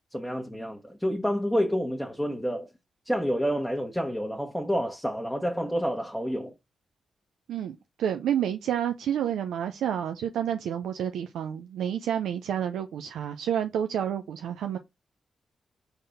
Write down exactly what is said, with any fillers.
怎么样怎么样的，就一般不会跟我们讲说你的酱油要用哪种酱油，然后放多少勺，然后再放多少的蚝油。嗯，对，每每一家，其实我跟你讲，马来西亚就单单吉隆坡这个地方，每一家每一家的肉骨茶，虽然都叫肉骨茶，他们